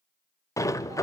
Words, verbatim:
(no speech)